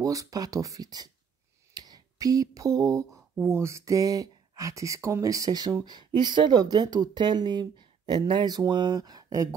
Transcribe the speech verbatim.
was part of it. People was there at his comment section. Instead of them to tell him a nice one, a